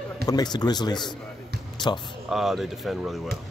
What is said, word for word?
What makes the Grizzlies tough? Uh, they defend really well.